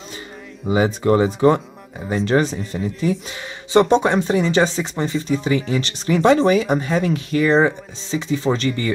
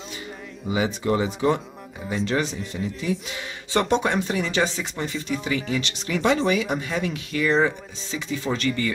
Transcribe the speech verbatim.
Let's go, let's go. Avengers Infinity. So Poco M three Ninja six point five three inch screen. By the way, I'm having here sixty-four G B